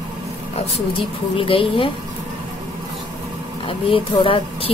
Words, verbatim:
अब सूजी फूल गई है। अब ये थोड़ा